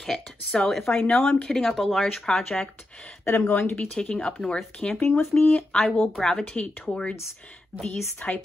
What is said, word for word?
kit. So if I know I'm kitting up a large project that I'm going to be taking up north camping with me, I will gravitate towards these type